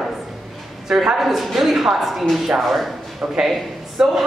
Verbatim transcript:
So we're having this really hot steam shower, okay? So